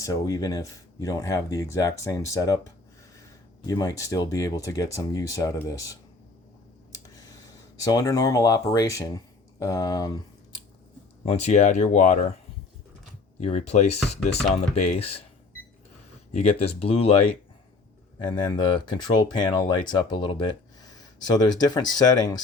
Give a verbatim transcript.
So even if you don't have the exact same setup, you might still be able to get some use out of this. So under normal operation, um, once you add your water, you replace this on the base. You get this blue light, and then the control panel lights up a little bit. So there's different settings